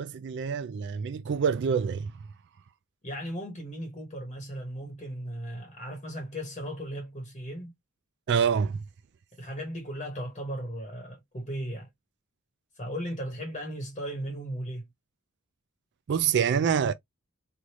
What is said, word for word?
بس دي اللي هي الميني كوبر دي ولا ايه؟ يعني ممكن ميني كوبر مثلا، ممكن آه، عارف مثلا كيا سيراتو اللي هي بكرسيين. اه. الحاجات دي كلها تعتبر آه، كوبيه يعني. فقول لي انت بتحب انهي ستايل منهم وليه؟ بص يعني انا